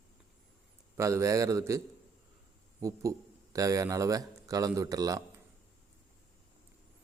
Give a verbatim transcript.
இப்போ அது வேகிறதுக்கு உப்பு தேவையான அளவை கலந்து விட்டுடலாம்.